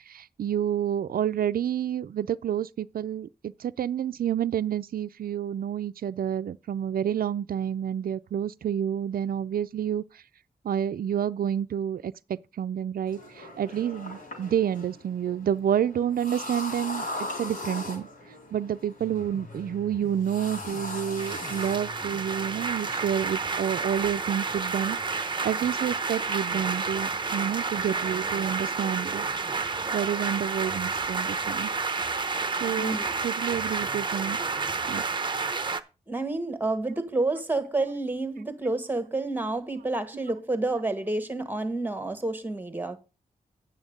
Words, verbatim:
You already with the close people, it's a tendency, human tendency. If you know each other from a very long time and they are close to you, then obviously you uh, you are going to expect from them, right? At least they understand you. The world don't understand them, it's a different thing. But the people who who you know, who you love, who you, you know you share with uh, all your things with them, at least you expect with them to, you know to get you, to understand you. That is when the world needs to understand. So totally agree with your point. Yeah. I mean, uh, with the close circle, leave the close circle. Now people actually look for the validation on uh, social media.